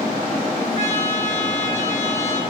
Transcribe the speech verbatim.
(no speech)